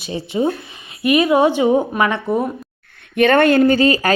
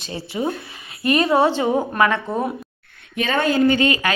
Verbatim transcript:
చేయొచ్చు. ఈరోజు మనకు ఇరవై ఎనిమిది